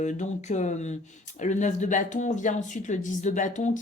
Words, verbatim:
Donc euh, le neuf de bâton vient ensuite le dix de bâton